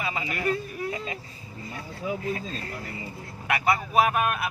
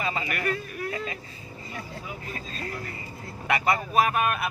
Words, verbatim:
Tạ qua qua